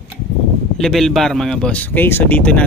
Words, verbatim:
level bar mga boss. Okay, so dito na